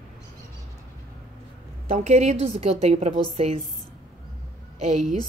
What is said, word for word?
Então, queridos, o que eu tenho pra vocês é isso.